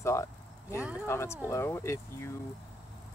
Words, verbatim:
thought yeah. in the comments below. If you